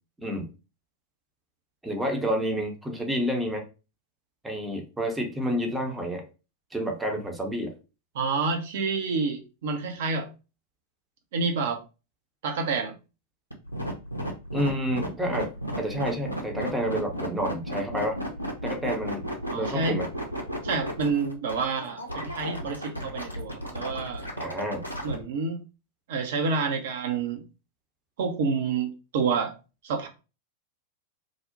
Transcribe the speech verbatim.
อืมหรือว่าอีกกรณีหนึ่งคุณเคยได้ยินเรื่องนี้ไหมไอ้ปรสิตที่มันยึดร่างหอยเนี่ยจนแบบกลายเป็นหอยซอมบี้อ่ะอ๋อที่มันคล้ายๆกับไอ้นี่เปล่าตั๊กแตนอะอืมก็อาจอาจจะใช่ใช่แต่ตั๊กแตนมันเป็นแบบเหมือนหนอนใช้เข้าไปว่าตั๊กแตนมันอ๋อใช่โดนควบคุมไหมใช่ครับเป็นแบบว่าเป็นคล้ายที่ปรสิตเข้าไปในตัวแล้วว่าอ่าเหมือนเอ่อใช้เวลาในการควบคุมตัวสักพัก